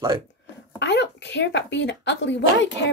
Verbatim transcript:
Like, I don't care about being ugly. What I care